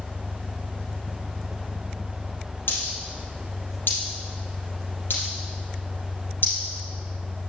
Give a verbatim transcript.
(no speech)